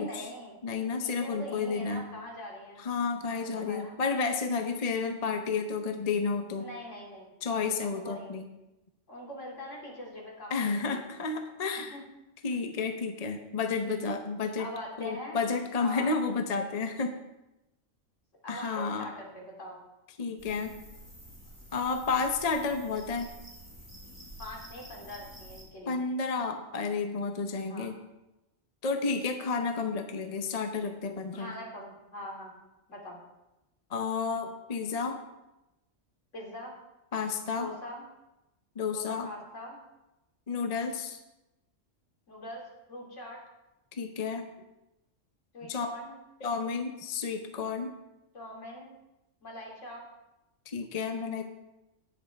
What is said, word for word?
कुछ नहीं ना, सिर्फ उनको ही देना है। हाँ खाई जा रही है, पर वैसे था कि फेयरवेल पार्टी है तो अगर देना हो तो चॉइस है वो तो उनको नहीं। अपनी। ठीक है ठीक है, बजट बचा, बजट अब आते को हैं। बजट कम है ना, वो बचाते हैं। हाँ ठीक है। आ, पांच स्टार्टर बहुत है। पंद्रह, अरे बहुत हो जाएंगे। तो ठीक है, खाना कम रख लेंगे, स्टार्टर रखते हैं पंद्रह। Pizza, pasta, dosa, dosa pasta. Noodles. Noodles fruit चाट। ठीक है। स्वीट चौ corn. Chowmein, sweet corn. Chowmein. मलाई चाप। ठीक है, मैंने